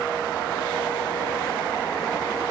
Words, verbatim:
(no speech)